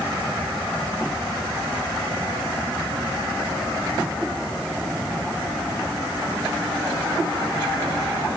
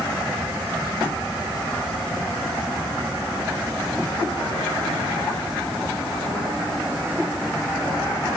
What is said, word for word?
(no speech)